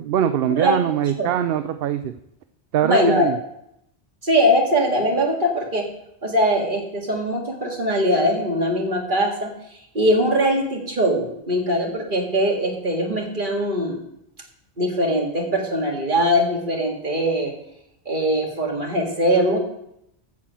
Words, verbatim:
Bueno, colombiano, mexicano, otros países. La verdad que Bueno, sí. sí, es excelente. A mí me gusta porque, o sea, este, son muchas personalidades en una misma casa y es un reality show. Me encanta porque es que este, ellos mezclan diferentes personalidades, diferentes eh, formas de ser.